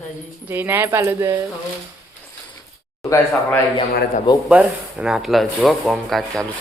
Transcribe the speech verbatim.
જઈને આય પાલુદ તો ગાઈસ આપણે અહીંયા અમારે ધાબા ઉપર અને આટલા જો કામકાજ ચાલુ